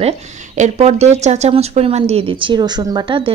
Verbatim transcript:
এরপর দেড় চা চামচ পরিমাণ দিয়ে দিচ্ছি রসুন বাটা।